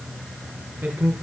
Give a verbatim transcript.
It can